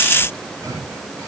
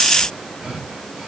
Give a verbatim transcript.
(no speech)